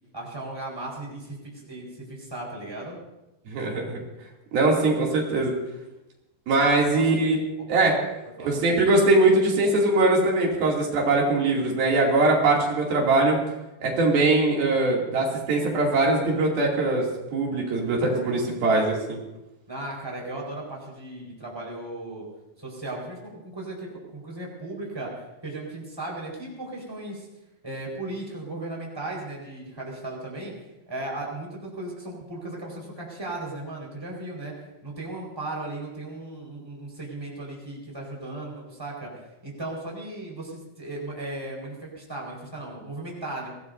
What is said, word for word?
achar um lugar massa e se, fix, e se fixar, tá ligado? Não, sim, com certeza. Mas e é, eu sempre gostei muito de ciências humanas também, por causa desse trabalho com livros, né? E agora parte do meu trabalho é também uh, dar assistência para várias bibliotecas públicas, bibliotecas municipais, assim. Ah, cara, eu adoro a parte de, de trabalho social, com coisa, que, com coisa pública, que a gente sabe, né, que por questões é, políticas, governamentais, né, de, de cada estado também, é, muitas das coisas que são públicas acabam sendo sucateadas, né, mano? Então já viu, né? Não tem um amparo ali, não tem um, um, um segmento ali que, que tá ajudando, saca? Então, só de você é, é, manifestar, manifestar não, movimentar, né?